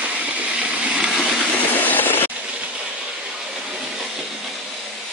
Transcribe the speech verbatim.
(no speech)